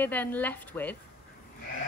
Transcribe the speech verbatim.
We're then left with